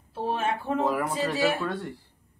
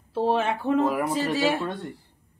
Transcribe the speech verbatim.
তো এখন হচ্ছে যে